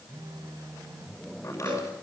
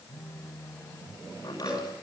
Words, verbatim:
(no speech)